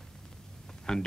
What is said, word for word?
And